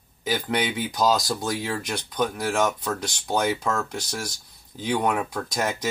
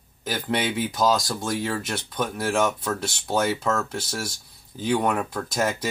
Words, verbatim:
if maybe possibly you're just putting it up for display purposes, you want to protect it.